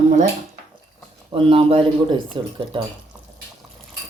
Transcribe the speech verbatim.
നമ്മൾ ഒന്നാം പാലും കൂടി ഒഴിച്ച് കൊടുക്കട്ടോ.